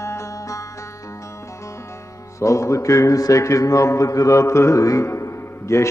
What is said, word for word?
Sazlı köyün sekiz namlı kıratı